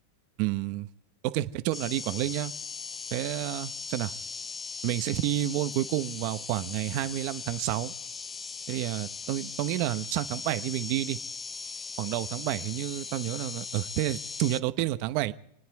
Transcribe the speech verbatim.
Ừm, ok, cái chốt là đi Quảng Ninh nhá. Thế xem nào. Mình sẽ thi môn cuối cùng vào khoảng ngày hai mươi lăm tháng sáu. Thế thì à, tôi tôi nghĩ là sang tháng bảy thì mình đi đi. Khoảng đầu tháng bảy hình như tao nhớ là ở ừ, thế là chủ nhật đầu tiên của tháng bảy.